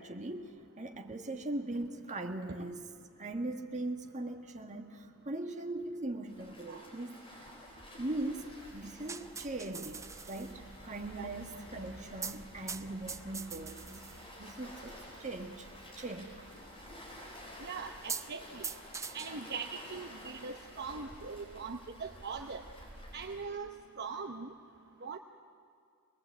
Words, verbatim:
actually, and appreciation brings kindness, kindness brings connection, and connection brings emotional growth. Means, means this is chain, right? Kindness, connection, and emotional growth. This is a change, chain. Yeah, exactly. And gratitude build a strong bond with the other. And a strong bond